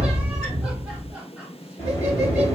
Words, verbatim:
(no speech)